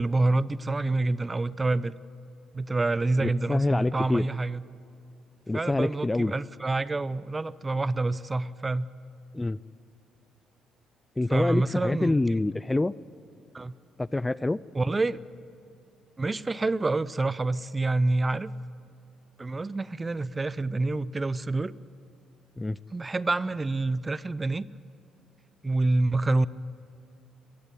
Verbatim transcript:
البهارات دي بصراحة جميلة جدا، أو التوابل بتبقى لذيذة جدا بتسهل أصلا، عليك طعم أي كتير. حاجة. فعلا بتسهل بدل عليك ما تقعد كتير تجيب قوي. ألف حاجة و... لا لا، بتبقى واحدة بس، صح فعلا. امم انت بقى ليك في الحاجات فمثلا ال- الحلوه؟ آه، بتعرف تعمل حاجات حلوه؟ والله ماليش في الحلو قوي بصراحة، بس يعني عارف، بمناسبة إن إحنا كده الفراخ البانيه وكده والصدور، امم بحب أعمل الفراخ البانيه والمكرونة.